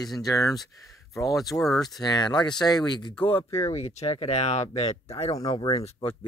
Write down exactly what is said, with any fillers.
and germs for all it's worth. And like I say, we could go up here, we could check it out, but I don't know where I'm supposed to be.